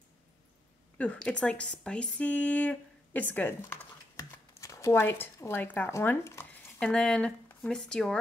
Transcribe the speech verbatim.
Ooh, it's like spicy. It's good. Quite like that one. And then Miss Dior.